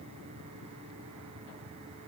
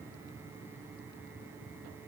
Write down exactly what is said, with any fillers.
(no speech)